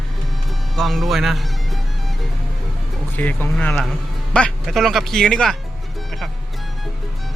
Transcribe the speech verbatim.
กล้องด้วยนะโอเคกล้องหน้าหลังไปไปทดลองขับขี่กันดีกว่าไปครับ